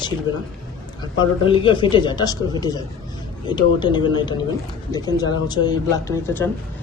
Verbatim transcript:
ছিড়বে না। আর পাউডারটা লিখে ফেটে যায়, টাস করে ফেটে যায়, এটা ওটা নেবেন না, এটা নেবেন। দেখেন যারা হচ্ছে এই ব্ল্যাকটা নিতে চান